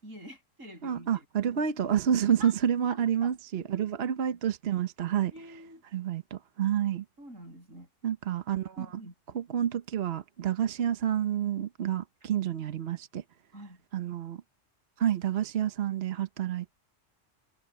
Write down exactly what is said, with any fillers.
家でテレビをあ、あ、見てるアルバイト。あ、そうそうそう、あ、それもありますし、アルバ、アルバイトしてました。はい。えー、アルバイト。はい。そうなんですね。なんか、あの、うんうん。高校の時は、駄菓子屋さんが近所にありまして、はい。あの、はい、駄菓子屋さんで働い